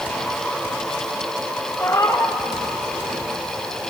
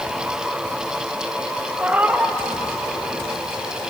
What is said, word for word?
(no speech)